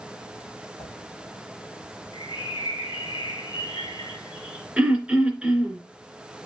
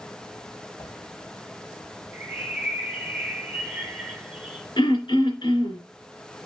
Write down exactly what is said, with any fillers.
(no speech)